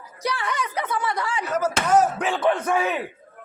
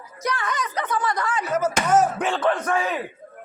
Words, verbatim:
क्या है इसका समाधान? बिल्कुल सही।